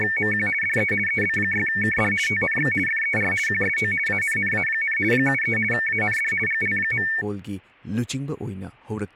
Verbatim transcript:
ꯈꯣꯈꯣꯜꯅ ꯗꯦꯛꯀꯥꯟ ꯄ꯭ꯂꯦꯇꯨꯕꯨ ꯅꯤꯄꯥꯟ ꯁꯨꯕ ꯑꯃꯗꯤ ꯇꯔꯥ ꯁꯨꯕ ꯆꯍꯤꯆꯥꯁꯤꯡꯗ ꯂꯩꯉꯥꯛꯂꯝꯕ ꯔꯥꯁꯇ꯭ꯔꯒꯨꯞꯇ ꯅꯤꯡꯊꯧꯀꯣꯜꯒꯤ ꯂꯨꯆꯤꯡꯕ ꯑꯣꯏꯅ ꯍꯧꯔꯛꯈꯤ꯫